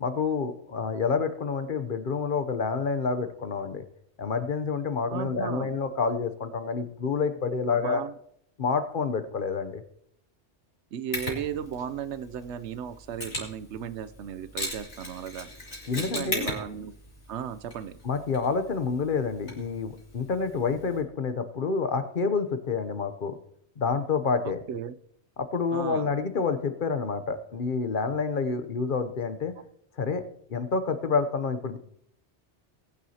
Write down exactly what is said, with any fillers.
మాకు ఆహ్, ఎలా పెట్టుకున్నామంటే బెడ్‌రూమ్‌లో ఒక ల్యాండ్‌లైన్‌లాగా పెట్టుకున్నామండి. ఎమర్జెన్సీ ఉంటే మాకు మేము ఆహా! ల్యాండ్‌లైన్‌లో కాల్ చేసుకుంటాం గానీ, బ్లూ లైట్ పడేలాగా అబ్బా! Smart phone పెట్టుకోలేదండి. ఈ ఐడియా ఏదో బావుందండి నిజంగా. నేను ఒకసారి ఎప్పుడన్నా ఇంప్లిమెంట్ చేస్తాను ఇది. ట్రై చేస్తాను అలాగా. నిజంగా ఎందుకంటే అండి ఇలా ఆ! చెప్పండి. మాకు ఈ ఆలోచన ముందు లేదండి. ఈ ఇంటర్నెట్ వైఫై పెట్టుకునేటప్పుడు ఆ కేబుల్స్ వచ్చాయండి మాకు. దాంతో పాటే. ఓకే. అప్పుడు ఆ! వాళ్ళనడిగితే వాళ్ళు చెప్పారనమాట. "ఈ ల్యాండ్‌లైన్‌లో యూ యూజ్ అవుద్ది" అంటే, సరే ఎంతో ఖర్చు పెడుతున్నాం ఇప్పుడు